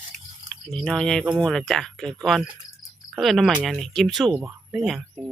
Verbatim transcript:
นี่นอใหญ่ก็มูละจ้ะเกิดก่อนเขาเอิ้นหน่อไม้หยังนี่กิมซูบ่หรือหยัง